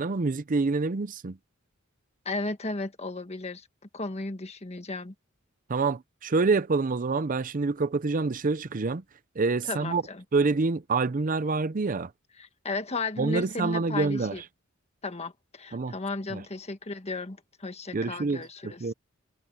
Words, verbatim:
Ama müzikle ilgilenebilirsin. Evet evet olabilir. Bu konuyu düşüneceğim. Tamam. Şöyle yapalım o zaman. Ben şimdi bir kapatacağım, dışarı çıkacağım. Ee, sen Tamam o canım. söylediğin albümler vardı ya. Evet o albümleri Onları sen seninle bana paylaşayım. gönder. Tamam. Tamam. Tamam canım Süper. teşekkür ediyorum. Hoşça kal, Görüşürüz. görüşürüz. Öpüyorum.